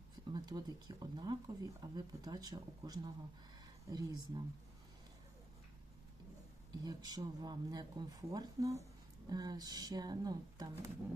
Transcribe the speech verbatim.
методики однакові, але подача у кожного різна. Якщо вам не комфортно ще, ну, там,